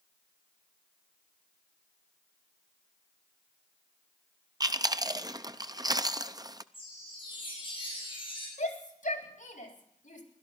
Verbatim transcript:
(no speech)